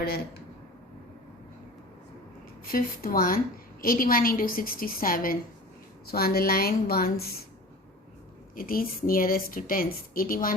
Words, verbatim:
product. Fifth one, eighty-one into sixty-seven. So underline ones. It is nearest to tens. eighty-one